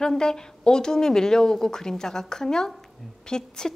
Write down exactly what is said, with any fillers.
그런데 어둠이 밀려오고 그림자가 크면 빛이